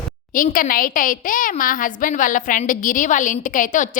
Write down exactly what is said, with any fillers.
ఇంకా నైట్ అయితే మా హస్బెండ్ వాళ్ళ ఫ్రెండ్ గిరి వాళ్ళ ఇంటికి అయితే వచ్చే